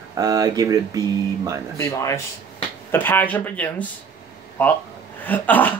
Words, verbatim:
Uh, I gave it a B minus. B minus. The pageant begins. Well, uh,